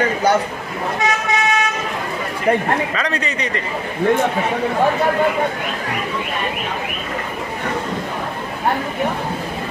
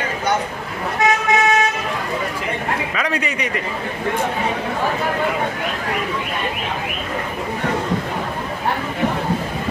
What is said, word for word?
madam ఇదే ఇదే ఇదే